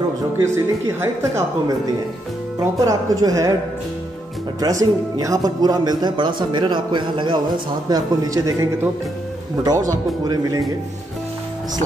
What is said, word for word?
जो कि सीलिंग की हाइट तक आपको मिलती है। प्रॉपर आपको जो है ड्रेसिंग यहाँ पर पूरा मिलता है। बड़ा सा मिरर आपको यहाँ लगा हुआ है। साथ में आपको नीचे देखेंगे तो ड्रॉर्स आपको पूरे मिलेंगे।